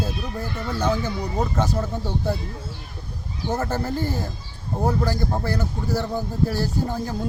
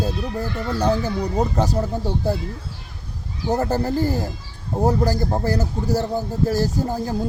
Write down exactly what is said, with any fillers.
ಇದ್ರು ಬರೋ ಟೈಮಲ್ಲಿ ನಾವು ಹಂಗೆ ಮೂರು ರೋಡ್ ಕ್ರಾಸ್ ಮಾಡ್ಕೊಂತ ಹೋಗ್ತಾ ಇದ್ವಿ. ಹೋಗೋ ಟೈಮಲ್ಲಿ ಹೋಗ್ಬಿಡು ಹಂಗೆ ಪಾಪ ಏನೋ ಕುಡ್ದಿದ್ದಾರಪ್ಪ ಅಂತೇಳಿ ಹೇಸಿ ನಾವು ಹಂಗೆ ಮುಂದೆ